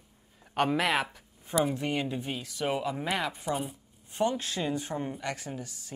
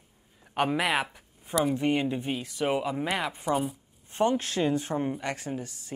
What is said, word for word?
a map from V into V. So a map from functions from X into C